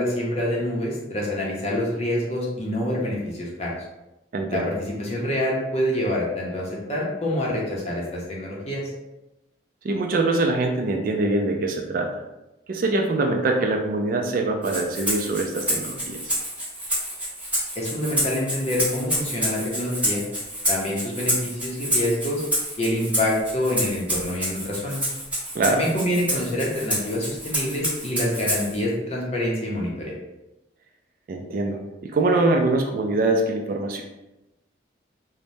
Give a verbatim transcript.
La siembra de nubes tras analizar los riesgos y no ver beneficios claros. La Entiendo. participación real puede llevar tanto a aceptar como a rechazar estas tecnologías. Sí, muchas veces la gente ni entiende bien de qué se trata. ¿Qué sería fundamental que la comunidad sepa para decidir sobre estas tecnologías? Es fundamental entender cómo funciona la tecnología, también sus beneficios y riesgos y el impacto en el entorno y en nuestra zona. Claro. También conviene conocer alternativas sostenibles y las garantías de transparencia y monitoreo. Entiendo. ¿Y cómo logran algunas comunidades que la información?